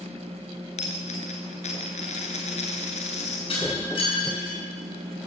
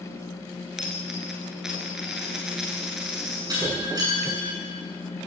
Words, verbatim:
(no speech)